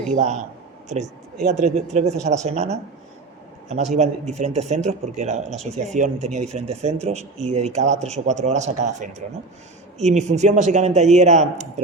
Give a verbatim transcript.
Iba tres, era tres, tres veces a la semana, además iba en diferentes centros porque la, la asociación sí. tenía diferentes centros y dedicaba tres o cuatro horas a cada centro, ¿no? Y mi función básicamente allí era...